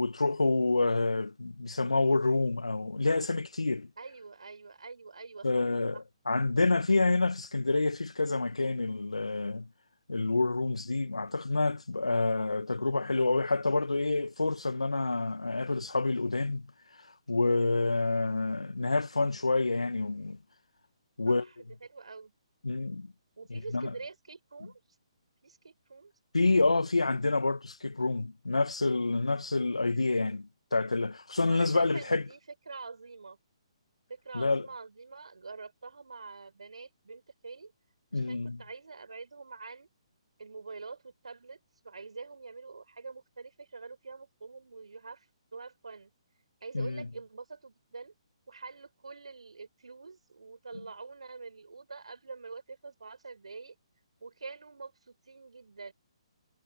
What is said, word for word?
وتروحوا آه، بيسموها وور روم او ليها اسامي كتير. ايوه ايوه ايوه ايوه صح صح. عندنا فيها هنا في اسكندريه في في كذا مكان الور رومز دي، اعتقد انها تبقى تجربه حلوه قوي، حتى برضو ايه فرصه ان انا اقابل اصحابي القدام ونهاف فان شويه يعني و... و... صح دي حلوه قوي. وفي في إن أنا- اسكندريه سكيب رومز، في سكيب رومز في اه في عندنا برضو سكيب روم نفس ال... نفس الايديا يعني بتاعت ال... خصوصا الناس بقى اللي حاسه ان بتحب. دي فكره عظيمه، فكره لا عظيمه عظيمه. جربتها مع بنات بنت خالي عشان مم. كنت عايزه ابعدهم عن الموبايلات والتابلتس، وعايزاهم يعملوا حاجه مختلفه يشغلوا فيها مخهم و you have to have fun. عايزه اقول لك مم. انبسطوا جدا وحلوا كل الكلوز وطلعونا من الاوضه قبل ما الوقت يخلص بعشر دقايق، وكانوا مبسوطين جدا.